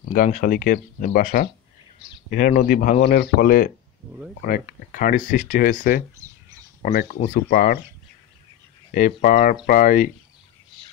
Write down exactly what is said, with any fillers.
গাং শালিকের বাসা। এখানে নদী ভাঙনের ফলে অনেক খাঁড়ির সৃষ্টি হয়েছে, অনেক উঁচু পাড়। এই পাড় প্রায়